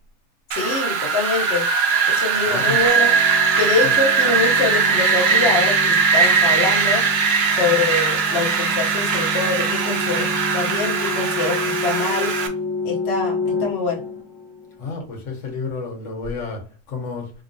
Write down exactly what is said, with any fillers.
Sí, totalmente. Es un libro muy bueno, que de hecho tiene mucho de filosofía, ahora que estamos hablando sobre la dispensación, sobre todo de qué considera bien, qué considera que está mal, está, está muy bueno. Ah, pues ese libro lo, lo voy a, como